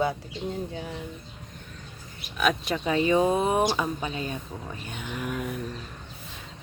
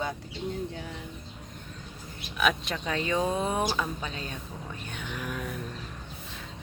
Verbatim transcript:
Bati ganyan dyan. At saka yung ampalaya ko. Ayan.